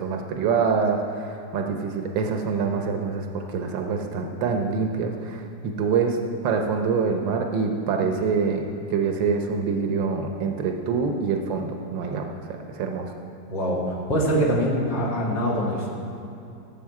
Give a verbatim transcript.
son más privadas, más difíciles. Esas son las más hermosas porque las aguas están tan limpias y tú ves para el fondo del mar y parece que hubiese un vidrio entre tú y el fondo, no hay agua, o sea, es hermoso. Wow, puede ser que también han nadado con eso.